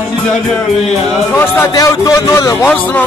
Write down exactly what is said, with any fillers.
Costa del Tonno, mostra